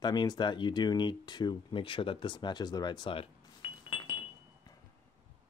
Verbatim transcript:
that means that you do need to make sure that this matches the right side.